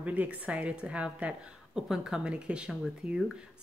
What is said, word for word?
really excited to have that open communication with you.